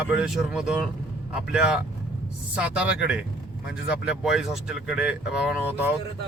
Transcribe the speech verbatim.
महाबळेश्वरमधून आपल्या साताराकडे म्हणजेच आपल्या बॉईज हॉस्टेलकडे रवाना होत आहोत.